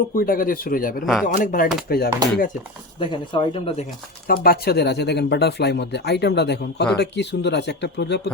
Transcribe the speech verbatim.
কুড়ি টাকা দিয়ে শুরু যাবে, এর মধ্যে অনেক ভ্যারাইটিস পেয়ে যাবেন। ঠিক আছে, দেখেন সব আইটেমটা দেখেন, সব বাচ্চাদের আছে। দেখেন বাটারফ্লাই মধ্যে আইটেমটা দেখুন কতটা কি সুন্দর আছে, একটা প্রজাপতি